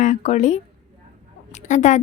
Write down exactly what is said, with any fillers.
ಹಾಕ್ಕೊಳ್ಳಿ. ಅದಾದ